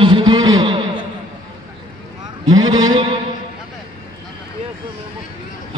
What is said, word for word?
మూడు